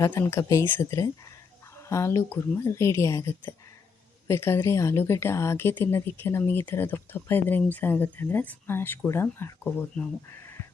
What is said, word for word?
ತನಕ ಬೇಯಿಸಿದ್ರೆ ಆಲೂ ಕುರ್ಮ ರೆಡಿ ಆಗುತ್ತೆ. ಬೇಕಾದರೆ ಆಲೂಗಡ್ಡೆ ಹಾಗೆ ತಿನ್ನೋದಕ್ಕೆ ನಮಗೆ ಈ ಥರ ದಪ್ಪ ದಪ್ಪ ಇದ್ರೆ ಹಿಂಸೆ ಆಗುತ್ತೆ ಅಂದರೆ ಸ್ಮ್ಯಾಶ್ ಕೂಡ ಮಾಡ್ಕೋಬೋದು ನಾವು.